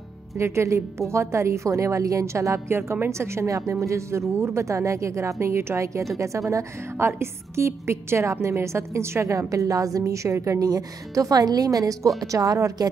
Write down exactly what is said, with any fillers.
Literally बहुत तारीफ़ होने वाली है इंशाल्लाह आपकी। और कमेंट सेक्शन में आपने मुझे ज़रूर बताना है कि अगर आपने ये ट्राई किया तो कैसा बना, और इसकी पिक्चर आपने मेरे साथ इंस्टाग्राम पे लाजमी शेयर करनी है। तो फाइनली मैंने इसको अचार और